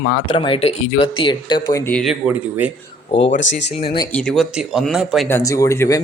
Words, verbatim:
മാത്രമായിട്ട് ഇരുപത്തി എട്ട് പോയിൻറ്റ് ഏഴ് കോടി രൂപയും ഓവർസീസിൽ നിന്ന് ഇരുപത്തി ഒന്ന് പോയിൻറ്റ് അഞ്ച് കോടി രൂപയും